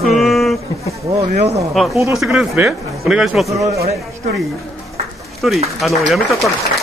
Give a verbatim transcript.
お皆様。あ、行動してくれるんですね。お願いします。あれ、一人。一人、あの、辞めちゃったんです。